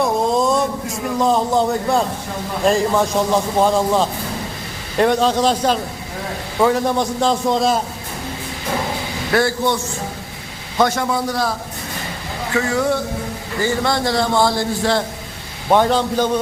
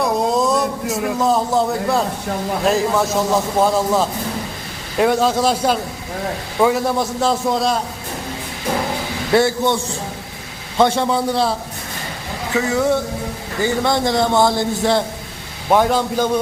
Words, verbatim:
Hop, bismillah, Allahu ekber. Ey maşallah, subhanallah. Evet arkadaşlar, evet. Öğle namazından sonra Beykoz Paşamandıra köyü Değirmenlere mahallemizde bayram pilavı